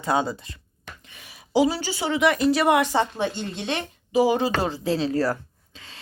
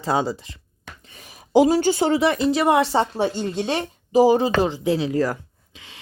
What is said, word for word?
hatalıdır. onuncu soruda ince bağırsakla ilgili doğrudur deniliyor.